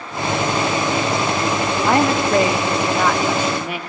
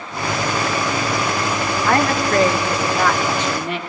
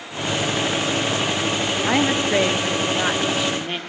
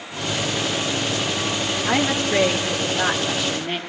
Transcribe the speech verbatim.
I am afraid not much of an